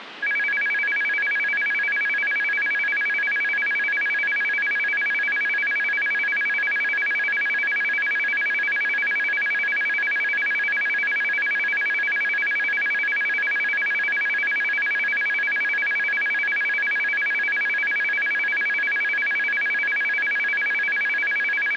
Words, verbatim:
(no speech)